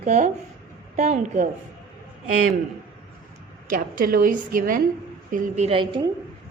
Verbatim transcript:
curve, down curve. M. Capital O is given. We will be writing